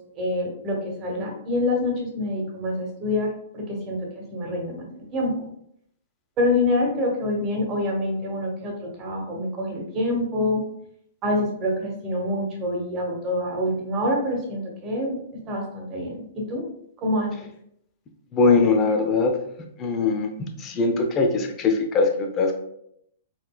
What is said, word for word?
eh, lo que salga y en las noches me dedico más a estudiar porque siento que así me rinde más el tiempo. Pero en general creo que voy bien, obviamente uno que otro trabajo me coge el tiempo, a veces procrastino mucho y hago todo a última hora, pero siento que está bastante bien. ¿Y tú? ¿Cómo haces? Bueno, la verdad, mm, siento que hay que sacrificar ciertas